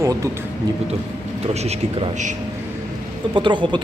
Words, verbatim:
От тут нібито трошечки краще. Ну, потроху, потроху.